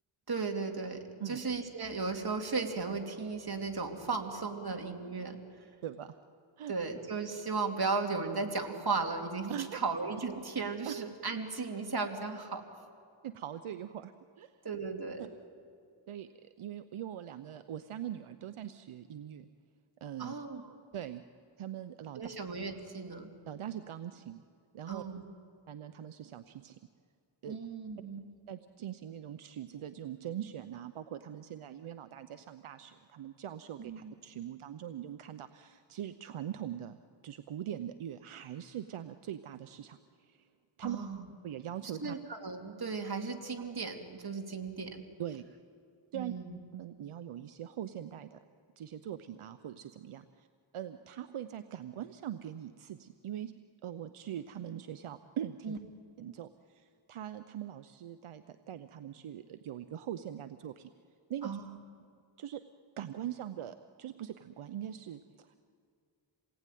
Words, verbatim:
对对对，就嗯。是一些有的时候睡前会听一些那种放松的音乐。对吧？对，就希望不要有人在讲话了，已经吵了一整天，就是安静一下比较好。先陶醉一会儿。对对对。所以因为因为我两个我三个女儿都在学音乐。呃，哦。对，她们老大学什么乐器呢？老大是钢琴，然后哦。三呢，她们是小提琴。呃，嗯。在在进行那种曲子的这种甄选呐，包括她们现在因为老大在上大学，他们教授给他的嗯。曲目当中，你就能看到，其实传统的就是古典的乐还是占了最大的市场。他们哦，也要求他是可能对，还是经典就是经典。对，虽然嗯。他们你要有一些后现代的这些作品啊，或者是怎么样，呃，它会在感官上给你刺激。因为，呃，我去他们学校听嗯。演奏，他他们老师带带带着他们去有一个后现代的作品，那个就哦。就是感官上的就是不是感官，应该是